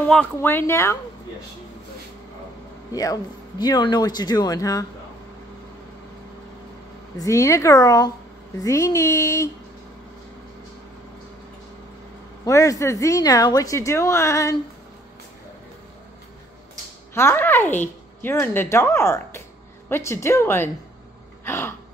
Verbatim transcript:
Walk away now? Yeah, she was like, um, yeah, you don't know what you're doing, huh? No. Xena girl. Zeni. Where's the Xena? What you doing? Hi. You're in the dark. What you doing?